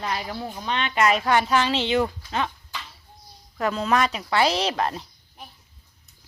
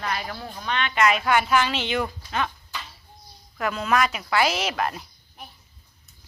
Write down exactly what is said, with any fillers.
ลายกับหมูกับมาไก่ผ่านทางนี่อยู่เนาะเผื่อหมูมาจังไปบ้านนี่